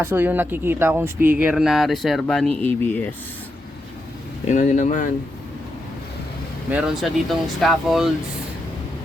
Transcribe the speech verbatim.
So yung nakikita kong speaker na reserva ni A B S. Tingnan nyo naman. Meron siya ditong scaffolds